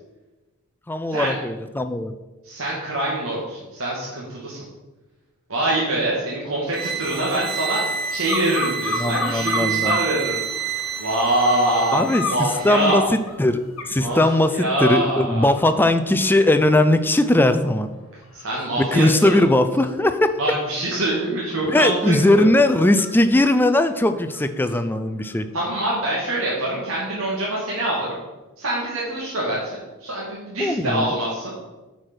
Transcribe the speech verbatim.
Tam olarak Sen öyle, tam olarak. sen crime lordsun. Sen sıkıntılısın. Vay be, senin competitor'ına ben sana şey veririm diyorsun. Ha, Nam nam güçlü nam nam. kılıçlar veririm. Vay, Abi sistem mafya. basittir. Sistem Mafya. basittir. Buff atan kişi en önemli kişidir her zaman. Sen Ve kılıçta mafyasın. bir buff. Bak bir şey söyleyeyim mi? Çok Ve mantıklı. üzerine riske girmeden çok yüksek kazanılan bir şey. Tamam abi, ben şöyle yaparım. Kendi loncama seni alırım. Sen bize kılıç döversin. Sonra bir risk de Hmm. almazsın.